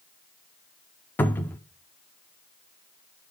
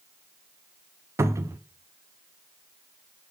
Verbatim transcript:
(no speech)